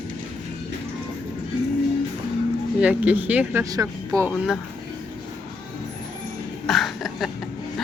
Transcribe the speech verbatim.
Яких іграшок повно.